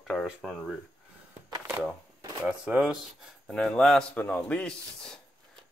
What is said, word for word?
tires, front and rear. So that's those. And then last but not least,